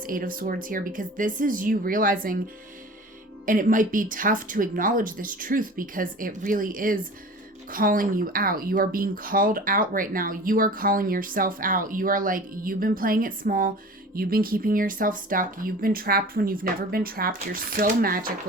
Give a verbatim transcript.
Eight of Swords here, because this is you realizing, and it might be tough to acknowledge this truth because it really is calling you out. You are being called out right now. You are calling yourself out. You are like, you've been playing it small. You've been keeping yourself stuck. You've been trapped when you've never been trapped. You're so magical.